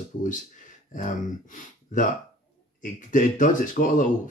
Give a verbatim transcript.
suppose. Um, that it, it does, it's got a little